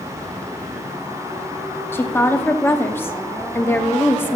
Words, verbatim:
She thought of her brothers and their release